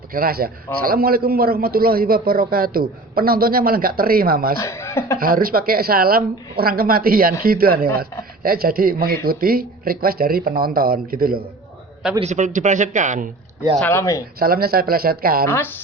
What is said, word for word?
keras ya. Oh. Assalamualaikum warahmatullahi wabarakatuh. Penontonnya malah nggak terima, Mas. Harus pakai salam orang kematian gitu nih, Mas. Saya jadi mengikuti request dari penonton gitu loh. Tapi dipelesetkan. Ya, salamnya. Salamnya saya pelesetkan. As